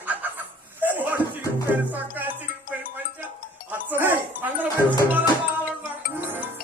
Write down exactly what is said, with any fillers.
చిరిగిపోయి సొక్కా చిరిగిపోయి మంచిగా అచ్చ